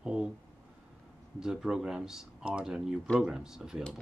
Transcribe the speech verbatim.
all the programs are there new programs available.